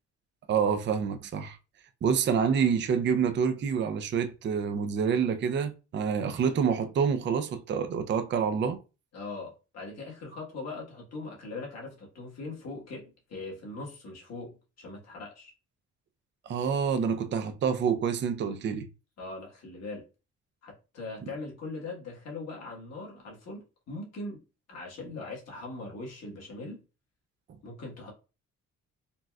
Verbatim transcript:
اه فاهمك صح. بص انا عندي شويه جبنه تركي وعلى شويه آه، موتزاريلا كده، آه، اخلطهم واحطهم وخلاص وأت- واتوكل على الله. اه بعد كده اخر خطوه بقى تحطهم، خلي بالك عارف تحطهم فين؟ فوق كده، في, في النص مش فوق عشان ما تتحرقش. اه ده انا كنت هحطها فوق، كويس ان انت قلت لي. اه لا خلي بالك. هت- هتعمل كل ده تدخله بقى على النار على الفرن. ممكن عشان لو عايز تحمر وش البشاميل ممكن تحط